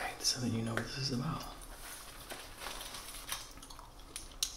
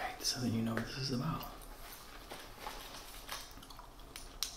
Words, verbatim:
Right, so then you know what this is about.